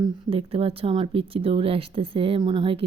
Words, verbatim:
দেখতে পাচ্ছ আমার পিচ্চি দৌড়ে আসতেছে, মনে হয়